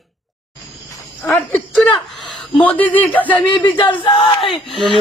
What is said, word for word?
আর কিচ্ছু না, মোদিজির কাছে আমি বিচার চাই।